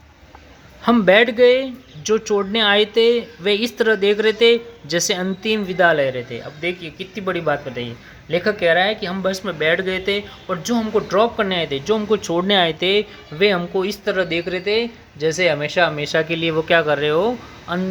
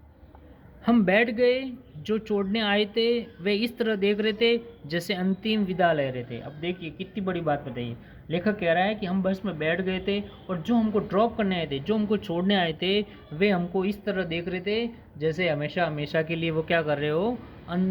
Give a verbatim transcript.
हम बैठ गए, जो छोड़ने आए थे वे इस तरह देख रहे थे जैसे अंतिम विदा ले रहे थे। अब देखिए कितनी बड़ी बात बताइए, लेखक कह रहा है कि हम बस में बैठ गए थे और जो हमको ड्रॉप करने आए थे, जो हमको छोड़ने आए थे, वे हमको इस तरह देख रहे थे जैसे हमेशा हमेशा के लिए वो क्या कर रहे हो,